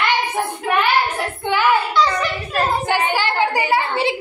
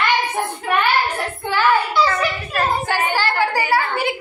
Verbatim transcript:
Subscribe subscribe subscribe कर देना।